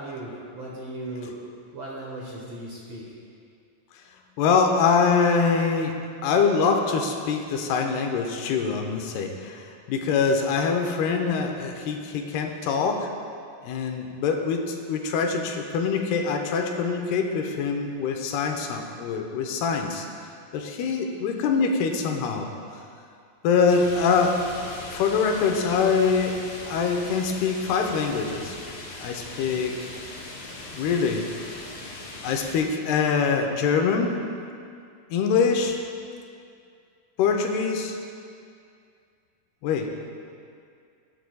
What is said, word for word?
You, what do you, what languages do you speak? Well, I I would love to speak the sign language too, I would say, because I have a friend uh, he he can't talk, and but we we try to tr- communicate. I try to communicate with him with signs, some- with, with signs, but he we communicate somehow. But uh, for the records, I I can speak five languages. I speak really. I speak uh, German, English, Portuguese. Wait,